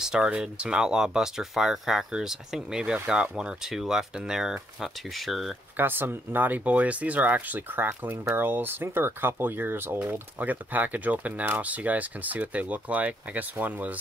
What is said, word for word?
started. Some Outlaw Buster firecrackers. I think maybe I've got one or two left in there. Not too sure. Got some Naughty Boys. These are actually crackling barrels. I think they're a couple years old. I'll get the package open now so you guys can see what they look like. I guess one was